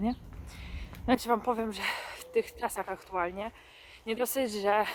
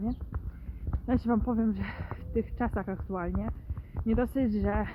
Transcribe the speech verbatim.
Nie? Ja Ci Wam powiem, że w tych czasach aktualnie nie dosyć, że